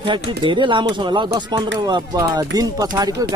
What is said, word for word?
factory धेरै लामो समय ल दस पन्ध्र दिन पछाडिको